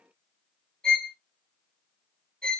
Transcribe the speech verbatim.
(no speech)